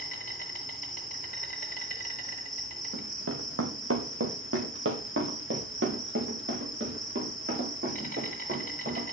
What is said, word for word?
(no speech)